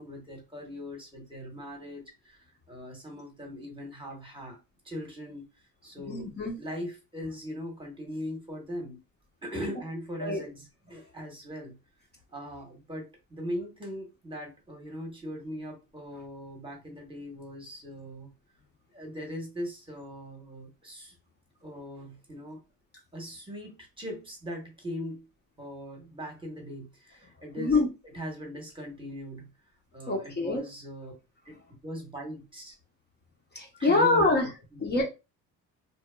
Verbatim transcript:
with their careers, with their marriage. Uh, some of them even have ha- children. So Mhm. life is, you know, continuing for them and for us Right. ex- as well. Uh, but the main thing that uh, you know cheered me up uh, back in the day was uh, uh, there is this uh, s- uh, you know a sweet chips that came uh, back in the day. It is Mhm. it has been discontinued. Uh, it Okay. was uh, it was bites. Have you heard Yeah. about it? Yeah.